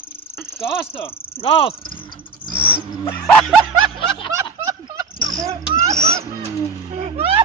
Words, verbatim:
Gas da! Gas!